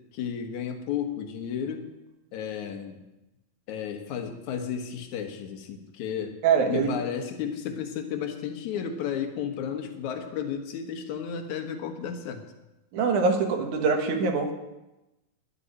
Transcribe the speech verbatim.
que ganha pouco dinheiro é, é, faz- fazer esses testes, assim, porque Cara, me eu, parece que você precisa ter bastante dinheiro para ir comprando os vários produtos e ir testando até ver qual que dá certo. não, o negócio do, do dropshipping é bom.